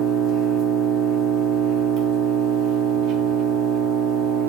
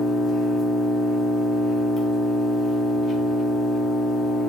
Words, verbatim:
(no speech)